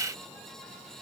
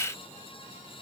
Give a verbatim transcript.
(no speech)